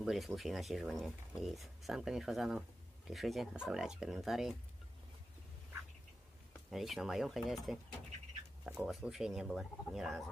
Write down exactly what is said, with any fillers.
Были случаи насиживания яиц самками фазанов. Пишите, оставляйте комментарии. Лично в моем хозяйстве такого случая не было ни разу.